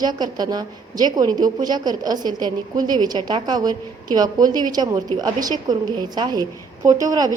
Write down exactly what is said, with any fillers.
पूजा करताना जे कोणी देवपूजा करत असेल त्यांनी कुलदेवीच्या टाकावर किंवा कुलदेवीच्या मूर्तीवर अभिषेक करून घ्यायचा आहे. फोटोवर अभिषेक